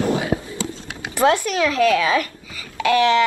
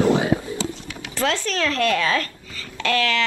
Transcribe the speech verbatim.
brushing your hair and